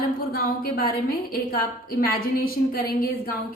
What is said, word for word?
आलमपुर गांव के बारे में एक आप इमेजिनेशन करेंगे इस गांव